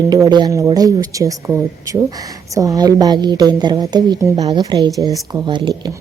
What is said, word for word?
పిండి వడియాలను కూడా యూజ్ చేసుకోవచ్చు. సో ఆయిల్ బాగా హీట్ అయిన తర్వాత వీటిని బాగా ఫ్రై చేసుకోవాలి.